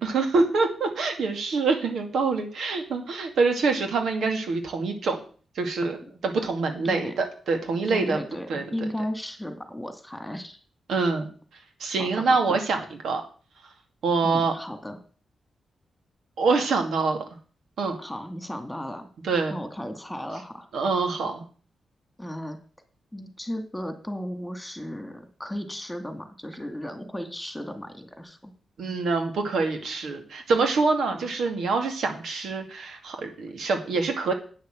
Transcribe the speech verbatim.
也是有道理，嗯，但是确实他们应该是属于同一种，就是的不同门类的，对，同一类的，对对对，应该是吧，我猜。嗯，行，那我想一个，我好的，我想到了，嗯，好，你想到了，对，那我开始猜了哈。嗯，好，嗯，你这个动物是可以吃的吗？就是人会吃的吗？应该说。嗯，不可以吃。怎么说呢？就是你要是想吃，好，什也是可